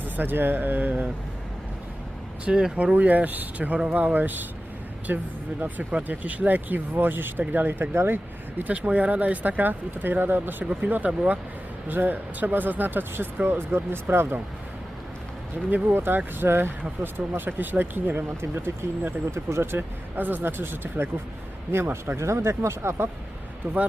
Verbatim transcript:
W zasadzie czy chorujesz, czy chorowałeś, czy na przykład jakieś leki wwozisz i tak dalej, i tak dalej. I też moja rada jest taka, i tutaj rada od naszego pilota była, że trzeba zaznaczać wszystko zgodnie z prawdą. Żeby nie było tak, że po prostu masz jakieś leki, nie wiem, antybiotyki, inne tego typu rzeczy, a zaznaczysz, że tych leków nie masz. Także nawet jak masz A P A P, to warto